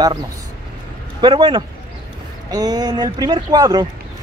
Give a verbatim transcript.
Pero bueno, en el primer cuadro